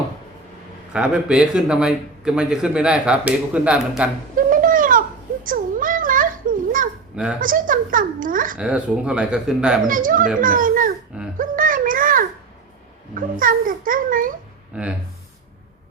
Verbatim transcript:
ขาเป๋ๆขึ้นทำไมมันจะขึ้นไม่ได้ขาเป๋ก็ขึ้นได้เหมือนกันขึ้นไม่ได้หรอกสูงมากนะนะนะไม่ใช่ต่ำๆนะเออสูงเท่าไหร่ก็ขึ้นได้มันเดิมเลยนะขึ้นได้ไหมล่ะขึ้นตามเด็กได้ไหมเออ